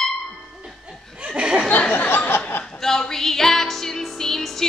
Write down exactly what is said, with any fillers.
The reaction seems to